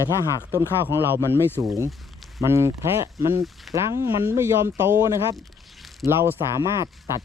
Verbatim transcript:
แต่ถ้าหากต้นข้าวของเรามันไม่สูงมันแพะมันลังมันไม่ยอมโตนะครับเราสามารถตัด